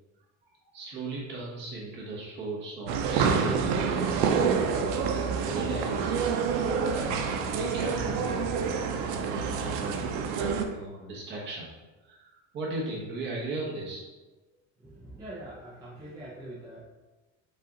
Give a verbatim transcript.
slowly turns into the source of stability, reliance, and emotional uh, distraction. What do you think? Do you agree on this? Yeah, yeah, I completely agree with that.